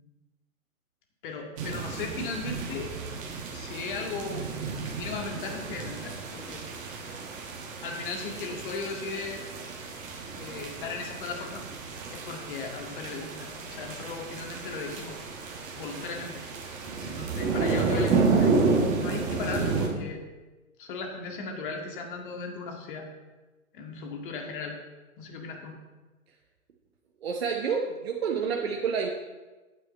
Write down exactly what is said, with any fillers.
Pero, pero no sé finalmente si es algo que tiene más ventajas que desventajas. Al final, si es que el usuario decide eh, estar en esa plataforma, es porque al usuario le gusta. O sea, nosotros finalmente lo decimos voluntariamente. Entonces, para allá no hay que parar porque son las tendencias naturales que se van dando dentro de una sociedad, en su cultura en general. No sé qué opinas tú. O sea, yo, yo cuando una película